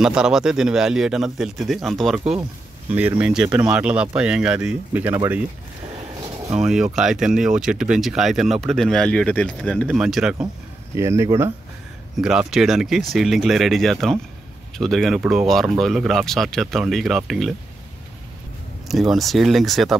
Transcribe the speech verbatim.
అన్న తర్వాతే దీని వాల్యూ ఏంటన్నది తెలుస్తుంది. అంతవరకు మీరు మేము చెప్పిన మాటలు తప్ప ఏం కాదు మీకు వినబడి. ఈ కాయ తిన్ని ఓ చెట్టు పెంచి కాయ తిన్నప్పుడు దీని వాల్యూ ఏంటో తెలుస్తుంది అండి. ఇది మంచి రకం. ఇవన్నీ కూడా గ్రాఫ్ట్ చేయడానికి సీడ్లింగ్లో రెడీ చేస్తాం. చూద్దరు కానీ ఇప్పుడు ఒక వారం రోజుల్లో గ్రాఫ్ట్ స్టార్ట్ చేస్తామండి. ఈ గ్రాఫ్టింగ్లో ఇదిగోండి సీడ్లింగ్ సీతా